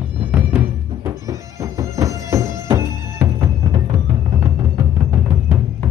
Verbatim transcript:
(no speech)